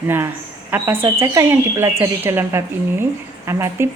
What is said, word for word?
Nah, apa saja yang dipelajari dalam bab ini? Amati